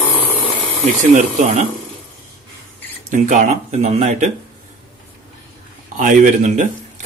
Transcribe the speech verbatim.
Mixie നിർത്തുവാണ്. നിങ്ങൾക്ക് കാണാം ഇത് നന്നായിട്ട് ആയി വരുന്നുണ്ട്.